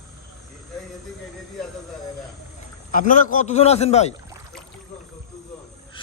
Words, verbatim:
আপনারা কতজন আছেন ভাই?